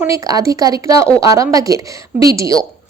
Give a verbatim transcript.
প্রশাসনিক আধিকারিকরা ও আরামবাগের বিডিও।